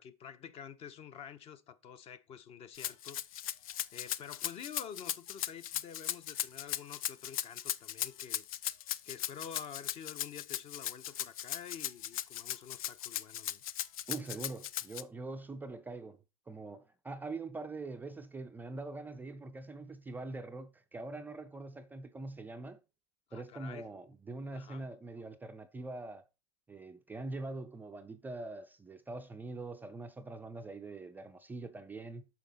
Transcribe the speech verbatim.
Aquí prácticamente es un rancho, está todo seco, es un desierto. Eh, pero pues digo, nosotros ahí debemos de tener alguno que otro encanto también, que, que espero haber sido algún día te eches la vuelta por acá y, y comamos unos tacos buenos, ¿no? Uf, seguro, yo, yo súper le caigo. Como ha, ha habido un par de veces que me han dado ganas de ir porque hacen un festival de rock que ahora no recuerdo exactamente cómo se llama, pero ah, es caray. Como de una Ajá. escena medio alternativa. Eh, que han llevado como banditas de Estados Unidos, algunas otras bandas de ahí de, de Hermosillo también.